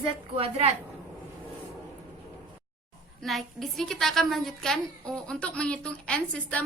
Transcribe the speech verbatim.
Z kuadrat. Nah, di sini kita akan melanjutkan untuk menghitung n sistem